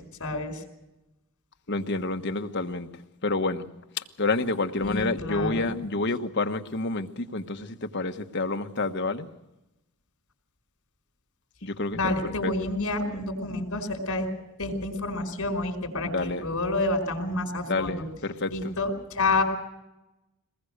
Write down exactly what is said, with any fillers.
¿sabes? Lo entiendo, lo entiendo totalmente. Pero bueno, Dorani, de cualquier Sí, manera, yo voy a, claro. yo voy a ocuparme aquí un momentico, entonces si te parece, te hablo más tarde, ¿vale? Yo creo que está Dale, te voy a perfecto. enviar un documento acerca de, de esta información, ¿oíste? Para que Dale, luego lo debatamos más a dale, fondo. perfecto. Listo, chao.